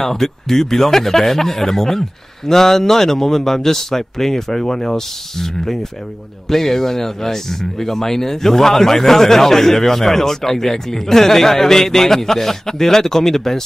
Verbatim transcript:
Do, do you belong in a band at the moment? Nah, not in the moment, but I'm just like playing with everyone else. Mm-hmm. Playing with everyone else. Playing with everyone else, right? Yes. Mm-hmm. We got minors. Look Move how, on minors and now with everyone else. Exactly. they, they, they, they like to call me the band